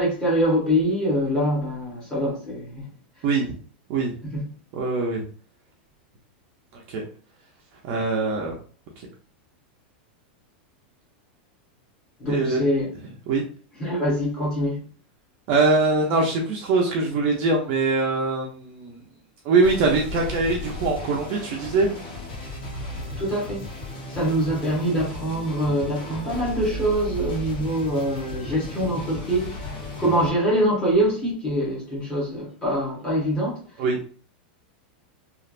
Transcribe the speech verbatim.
extérieur au pays, euh, là, ben, ça va, c'est... Oui, oui, oui, oui, oui. Ok. Euh, ok. Donc Et le- c'est... Oui. Vas-y, continue. Euh, non, je sais plus trop ce que je voulais dire, mais euh, oui, oui, t'avais une quincaillerie du coup en Colombie, tu disais? Tout à fait. Ça nous a permis d'apprendre euh, d'apprendre pas mal de choses au niveau euh, gestion d'entreprise, comment gérer les employés aussi, qui est c'est une chose pas, pas évidente. Oui.